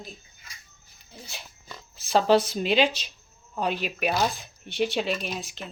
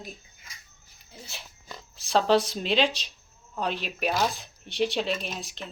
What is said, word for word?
सब्ज़ मिर्च और ये प्याज, ये चले गए हैं इसके